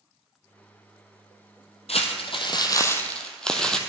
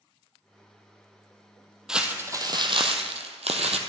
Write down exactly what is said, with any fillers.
(no speech)